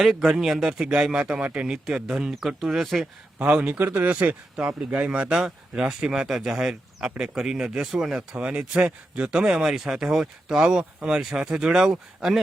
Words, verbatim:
દરેક ઘરની અંદરથી ગાય માતા માટે નિત્ય ધન નીકળતું રહેશે, ભાવ નીકળતો રહેશે. તો આપણી ગાય માતા રાષ્ટ્રીય માતા જાહેર આપણે કરીને જશું અને થવાની જ છે. જો તમે અમારી સાથે હોય તો આવો, અમારી સાથે જોડાવું અને